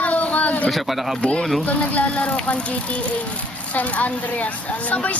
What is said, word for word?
Ito siya pa nakabuo, no? Ito naglalaro kang G T A San Andreas. Ano?